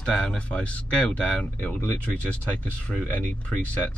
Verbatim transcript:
down, if I scale down, it will literally just take us through any presets